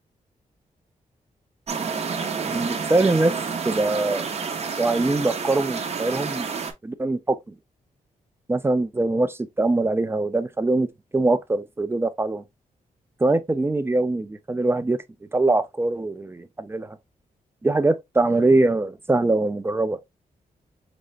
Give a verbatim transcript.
بتسأل الناس تبقى واعيين بأفكارهم ومشاعرهم بدون حكم، مثلا زي ممارسة التأمل عليها، وده بيخليهم يتحكموا أكتر في ردود أفعالهم. كمان التدوين اليومي بيخلي الواحد يطل- يطلع أفكاره ويحللها. دي حاجات عملية سهلة ومجربة.